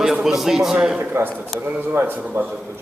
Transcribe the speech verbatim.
Позиція. Допомагаєте красти, це не називається рубати.